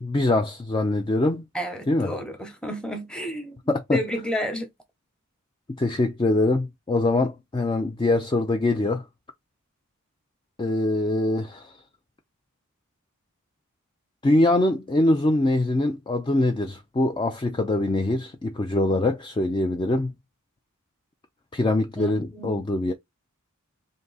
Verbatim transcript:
Bizans zannediyorum. Değil Evet, mi? doğru. Tebrikler. Teşekkür ederim. O zaman hemen diğer soru da geliyor. Ee, Dünyanın en uzun nehrinin adı nedir? Bu Afrika'da bir nehir. İpucu olarak söyleyebilirim. Piramitlerin olduğu bir yer.